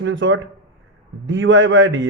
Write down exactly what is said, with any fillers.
means what? Dy by dx